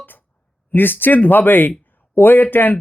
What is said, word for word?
নিশ্চিতভাবেই wait and